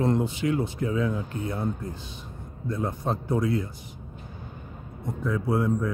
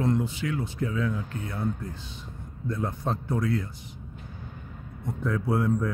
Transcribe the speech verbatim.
Son los hilos que habían aquí antes de las factorías. Ustedes pueden ver